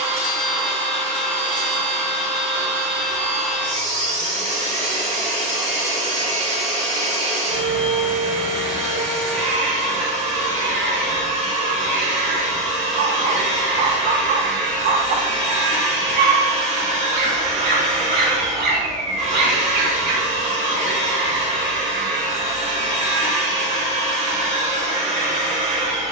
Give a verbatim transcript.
(no speech)